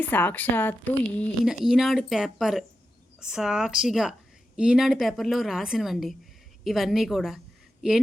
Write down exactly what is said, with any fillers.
సాక్షాత్తు ఈన ఈనాడు పేపర్ సాక్షిగా ఈనాడు పేపర్లో రాసినవండి ఇవన్నీ కూడా.